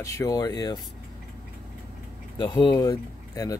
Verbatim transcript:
Not sure if the hood and the